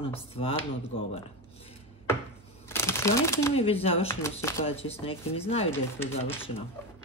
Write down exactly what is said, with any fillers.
nam stvarno odgovara. Znači oni koji imaju već završenu situaciju s nekim i znaju da je to završeno.